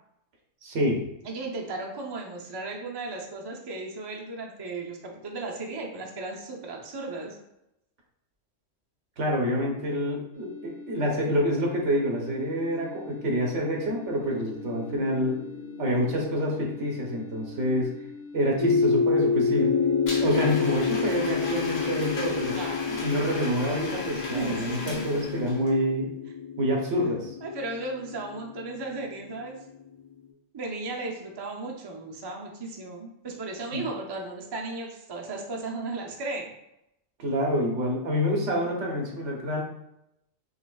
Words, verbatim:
Sí, Ellos intentaron como demostrar alguna de las cosas que hizo él durante los capítulos de la serie, algunas que eran súper absurdas. claro, obviamente el- el- la se- lo que es lo que te digo, la serie era, co- quería ser de acción, pero pues resultó al final, había muchas cosas ficticias, entonces era chistoso por eso, pues sí, o sea, en su momento fue de acción muy chévere y todo, pero Claro. si lo retomó ahorita, pues claro, había muchas cosas que eran muy, muy absurdas. Ay, pero a mí me gustaba un montón esa serie, ¿sabes? De niña la disfrutaba mucho, me gustaba muchísimo. Pues por eso mismo, porque cuando uno está niño, pues todas esas cosas uno se las cree. Claro, igual, a mí me gustaba uno también similar que era